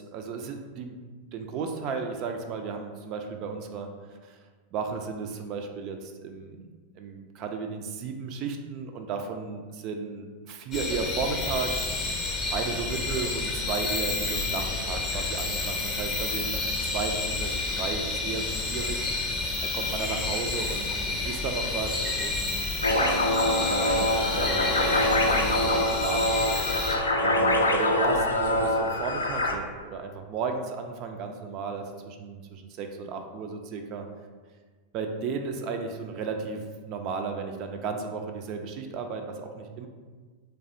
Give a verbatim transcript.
Also, es sind die den Großteil ich sage jetzt mal, wir haben zum Beispiel bei unserer Wache sind es zum Beispiel jetzt im im KaDeWe-Dienst sieben Schichten und davon sind vier eher vormittags, eine so mittel und zwei eher so nachmittags quasi angefangen. Das heißt, bei den zwei beziehungsweise drei ist es eher so schwierig. Da kommt man dann nach Hause und isst dann noch was oder einfach morgens anfangen, ganz normal, also zwischen zwischen sechs und acht Uhr so circa. Bei denen ist eigentlich so 'n relativ normaler wenn ich dann 'ne ganze Woche dieselbe Schicht arbeite, was auch nicht im